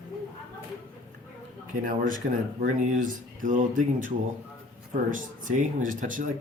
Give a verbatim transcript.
Okay, now we're just gonna we're gonna use the little digging tool first. See, we just touch it like